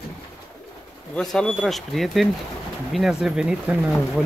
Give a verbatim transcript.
Vă salut, dragi prieteni! Bine ați revenit în